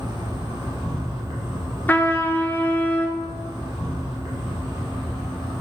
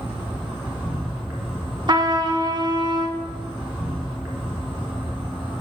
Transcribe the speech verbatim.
(no speech)